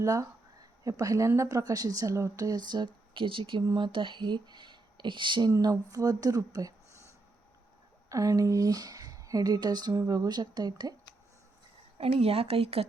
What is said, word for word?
ला हे पहिल्यांदा प्रकाशित झालं होतं. याचं याची किंमत आहे एकशे नव्वद रुपये आणि हे डिटेल्स तुम्ही बघू शकता इथे. आणि या काही कथा